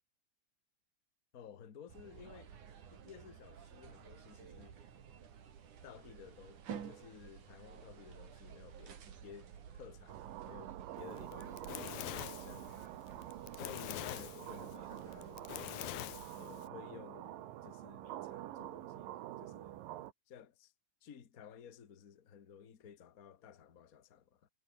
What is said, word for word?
哦，很多是因为夜市小吃很多其实是当地的东西，就是台湾当地的东西，没有别别特产，没有别的地方有。在会用就是名产做东西，就是像去台湾夜市不是很容易可以找到大肠包小肠吗？